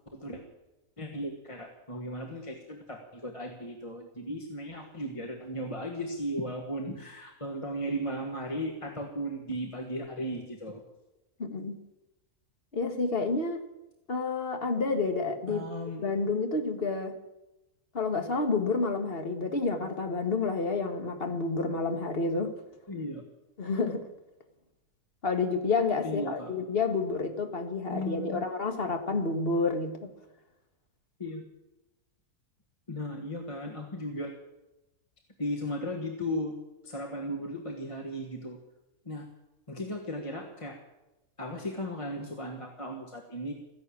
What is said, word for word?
untuk jadi kayak mau gimana pun kayak itu tetap ikut aja gitu. Jadi sebenarnya aku juga tetap nyoba aja sih walaupun lontongnya di malam hari ataupun di pagi hari gitu. Mm-mm. Iya sih kayaknya eh, ada deh da- di Um, Bandung itu juga kalau nggak salah bubur malam hari. Berarti Jakarta Bandung lah ya yang makan bubur malam hari itu. iya, Kalau di Jogja nggak sih, iya kalau di kak. Jogja bubur itu pagi hari. Jadi Hmm, orang-orang sarapan bubur gitu. iya. Nah iya kan, aku juga di Sumatera gitu sarapan bubur itu pagi hari gitu. Nah mungkin kak kira-kira kayak apa sih kan makanan kesukaan kakak untuk saat ini?